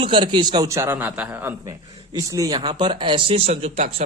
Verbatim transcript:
करके इसका उच्चारण आता है अंत में, इसलिए यहां पर ऐसे संयुक्ताक्षर